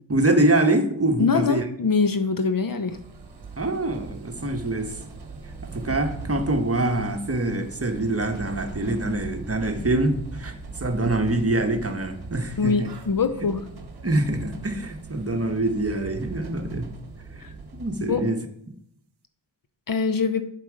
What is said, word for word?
Vous êtes déjà allé ou vous Non, comptez y non, aller? mais je voudrais bien y aller. Ah, Los Angeles. En tout cas, quand on voit ces, ces villes-là dans la télé, dans les, dans les films, ça donne envie d'y aller quand même. Oui, beaucoup. Ça donne envie d'y aller. C'est bien. Bon, euh, je vais